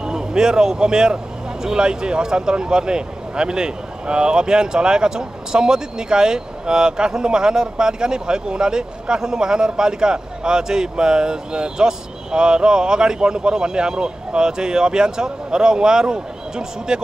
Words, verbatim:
Mayor र उपमेयरज्यूलाई चाहिँ हस्तान्तरण गर्ने हामीले अभियान चलाएका छौँ। सम्बन्धित निकाय काठमाडौँ महानगरपालिका नै भएको हुनाले काठमाडौँ महानगरपालिका चाहिँ जस र अगाडि बढ्नु पर्यो भन्ने हाम्रो चाहिँ अभियान छ र उहाँहरू जुन सुतेको